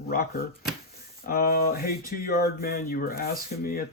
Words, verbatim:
rocker. Uh, hey, two yard man, you were asking me at